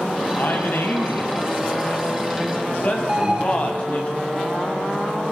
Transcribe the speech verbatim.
I'm an angel sent from God to